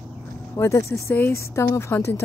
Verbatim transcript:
What does it say? Stung of Huntington